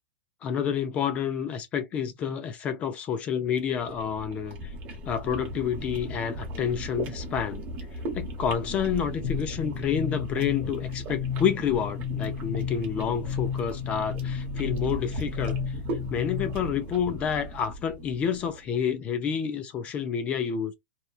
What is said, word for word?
Another important aspect is the effect of social media on uh, productivity and attention span. Like constant notification train the brain to expect quick reward, like making long focused tasks feel more difficult. Many people report that after years of he- heavy social media use,